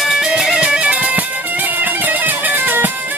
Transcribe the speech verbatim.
(no speech)